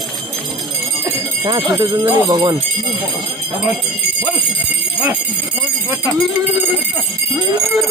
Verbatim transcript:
कहाँ छुट्टै नि भगवान